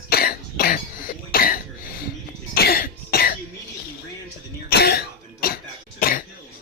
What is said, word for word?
(no speech)